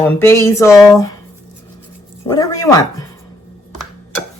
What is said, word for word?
and basil, whatever you want.